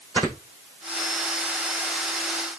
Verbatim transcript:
(no speech)